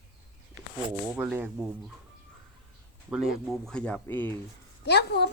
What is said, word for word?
โหแมลงมุมแมลงมุมขยับเองเดี๋ยวผม